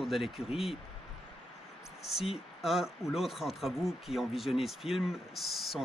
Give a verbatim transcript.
de l'écurie. Si un ou l'autre d'entre vous qui ont visionné ce film sont